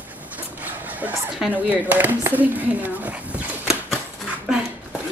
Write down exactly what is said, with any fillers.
Looks kind of weird where I'm sitting right now.